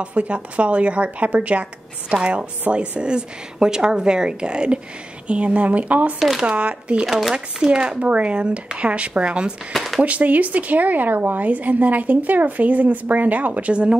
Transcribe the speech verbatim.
We got the Follow Your Heart pepper jack style slices, which are very good. And then we also got the Alexia brand hash browns, which they used to carry at our Weis, and then I think they're phasing this brand out, which is annoying.